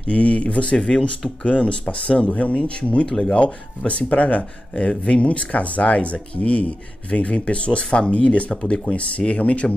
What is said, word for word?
e você vê uns tucanos passando, realmente muito legal. Assim, pra, é, vem muitos casais aqui, vem, vem pessoas, famílias para poder conhecer, realmente é